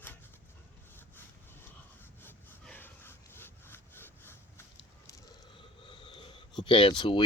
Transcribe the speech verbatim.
Okay, it's a week.